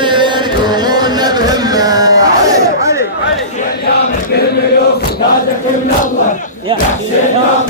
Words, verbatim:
كون بهمة علي علي علي يا ملك الملوك نادك من الله يا حسين